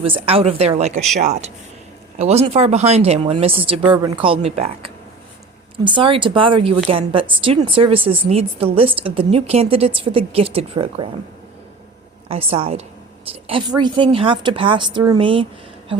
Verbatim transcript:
was out of there like a shot. I wasn't far behind him when Missus de Bourbon called me back. I'm sorry to bother you again, but Student Services needs the list of the new candidates for the Gifted program. I sighed. Did everything have to pass through me? I